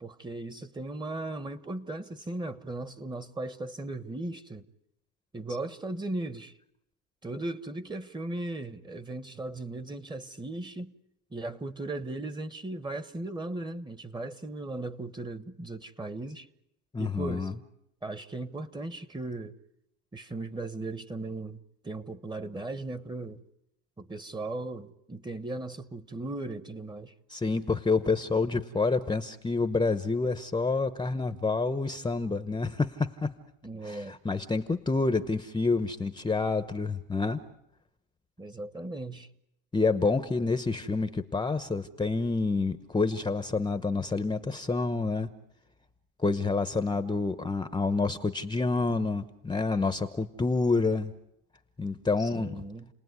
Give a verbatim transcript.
porque isso tem uma, uma importância, assim, né? Para o nosso, o nosso país estar sendo visto, igual os Estados Unidos. Tudo, tudo que é filme eh, vem dos Estados Unidos, a gente assiste, e a cultura deles a gente vai assimilando, né? A gente vai assimilando a cultura dos outros países. E, pô, isso- Uhum. acho que é importante que o- os filmes brasileiros também tenham popularidade, né? Para o pessoal entender a nossa cultura e tudo mais. Sim, porque o pessoal de fora pensa que o Brasil é só carnaval e samba, né? É, Mas tem cultura, tem filmes, tem teatro, né? exatamente. E é bom que nesses filmes que passa tem coisas relacionadas à nossa alimentação, né? Coisas relacionadas a- ao nosso cotidiano, né? À nossa cultura. Então, Sim.